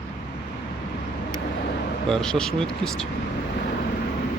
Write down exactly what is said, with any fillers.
Перша швидкість.